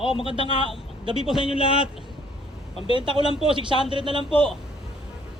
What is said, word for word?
Oh, magandang uh, gabi po sa inyo lahat. Pambenta ko lang po, six hundred na lang po.